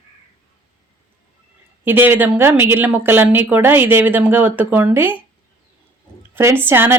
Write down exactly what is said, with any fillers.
ఇదే విధంగా మిగిలిన ముక్కలన్నీ కూడా ఇదే విధంగా ఒత్తుకోండి ఫ్రెండ్స్. ఛానల్